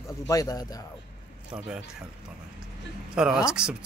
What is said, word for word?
البيضة هذا. طبيعة الحال طبعا. ترى غتكسب